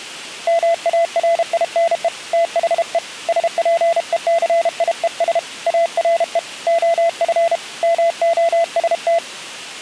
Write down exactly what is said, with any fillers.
(no speech)